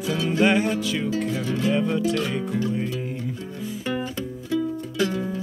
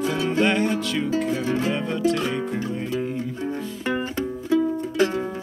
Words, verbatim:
something that you can never take away.